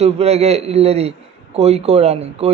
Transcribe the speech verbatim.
ത്രിപുരയിലെ കോഴിക്കോടാണ്.